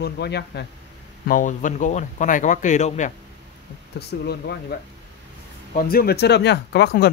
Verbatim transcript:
luôn các bác nhá. Này, màu vân gỗ này, con này các bác kề đâu cũng đẹp, thực sự luôn các bác như vậy. Còn riêng về chất âm nhá, các bác không cần